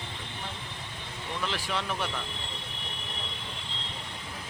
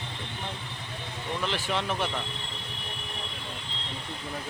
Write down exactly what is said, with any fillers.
मग तोंडाला शिवान नको आता.